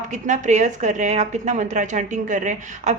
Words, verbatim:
आप कितना प्रेयर्स कर रहे हैं, आप कितना मंत्रा चैंटिंग कर रहे हैं, आप